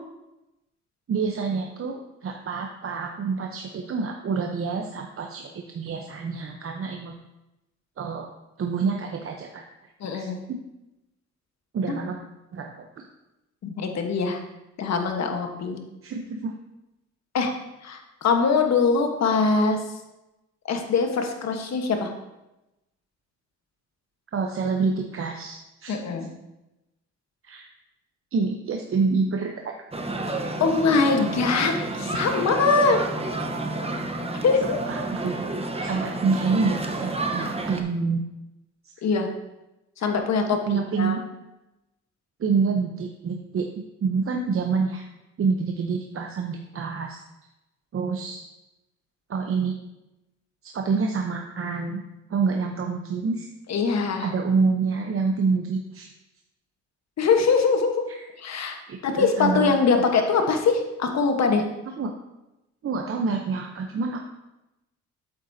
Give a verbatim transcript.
Biasanya itu nggak apa-apa. Aku empat shot itu nggak udah biasa. Empat shot itu biasanya karena imun eh, tubuhnya kaget aja kan. Mm-mm. Udah lama nggak kopi. Nah, itu dia. Udah lama nggak ngopi. Eh, kamu dulu pas S D first crush-nya siapa? Kalau celebrity crush, Mm-mm. ini Justin Bieber. Oh my god, sama. Sama ini. Hmm, Iya, sampai punya topinya pink. pinnya gede-gede. Dulu kan zamannya pin gede-gede dipasang di tas. Terus oh ini sepatunya samaan. Tau nggak yang Tom Kings? Iya. Ada ungunya yang tinggi. Tapi Terus sepatu sama yang dia pakai itu apa sih? Aku lupa deh. aku nggak aku nggak tahu mereknya apa. Cuman aku